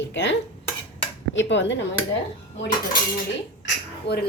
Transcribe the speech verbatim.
இருக்கேன். இப்போ வந்து நம்ம இதை மூடி போட்டு மூடி ஒரு